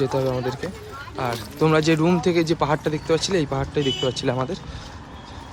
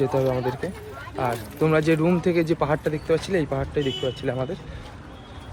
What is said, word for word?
যেতে হবে আমাদেরকে। আর তোমরা যে রুম থেকে যে পাহাড়টা দেখতে পাচ্ছিলে, এই পাহাড়টাই দেখতে পাচ্ছিলে আমাদের।